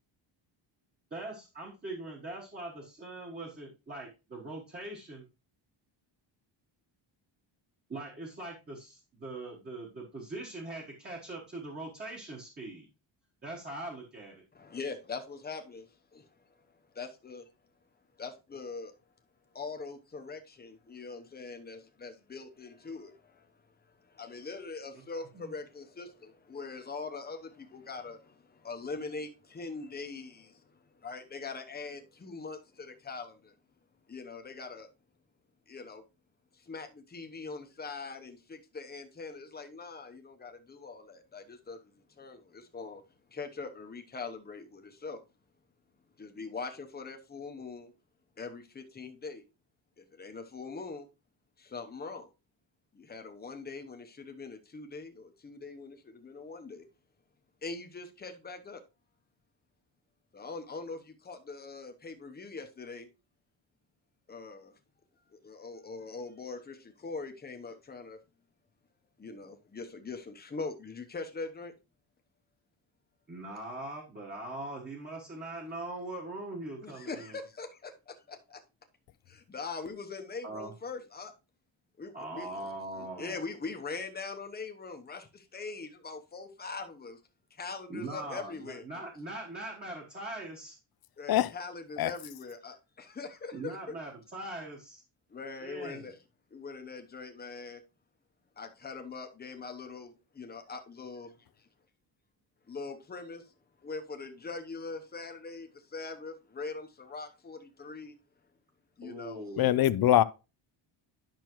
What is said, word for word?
That's, I'm figuring that's why the sun wasn't like the rotation. Like, it's like the, the, the, the position had to catch up to the rotation speed. That's how I look at it. Yeah, that's what's happening. That's the, that's the auto correction, you know what I'm saying, that's, that's built into it. I mean, literally a self-correcting system, whereas all the other people got to eliminate ten days, right? They got to add two months to the calendar. You know, they got to, you know, smack the T V on the side and fix the antenna. It's like, nah, you don't got to do all that. Like, this stuff is eternal. It's going to catch up and recalibrate with itself. Just be watching for that full moon every fifteenth day. If it ain't a full moon, something wrong. You had a one day when it should have been a two day, or a two day when it should have been a one day. And you just catch back up. So I don't, I don't know if you caught the uh, pay-per-view yesterday. Uh, old, old, old boy Christian Corey came up trying to, you know, get some, get some smoke. Did you catch that drink? Nah, but I he must have not known what room he was coming in. Nah, we was in their uh, room first. I, we, uh, we, yeah, we, we ran down on their room, rushed the stage. About four, five of us. Calendars nah, up everywhere. Not not not Mattathias. Yeah, calendars everywhere. Not Mattathias. Man, he went in that, he went in that joint, man. I cut him up, gave my little, you know, little little premise. Went for the jugular Saturday, the Sabbath. Read him Sirach forty-three. You know, man, they blocked.